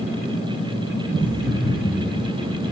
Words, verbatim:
(no speech)